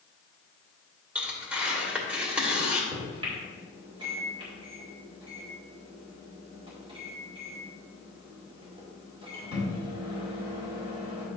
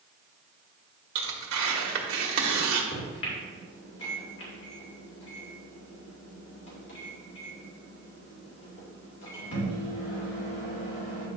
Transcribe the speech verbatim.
(no speech)